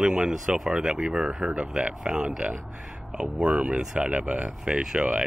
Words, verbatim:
Only one so far that we've ever heard of that found uh, a worm inside of a fascio.